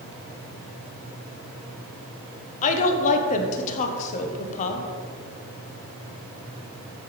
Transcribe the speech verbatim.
I don't like them to talk so, Papa.